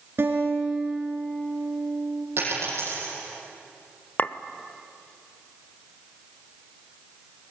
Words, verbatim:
(no speech)